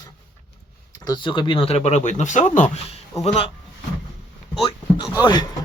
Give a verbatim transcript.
то цю кабіну треба робити. Ну все одно вона... Ой, ой!